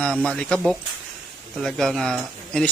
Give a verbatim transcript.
uh, malikabok. Talagang uh,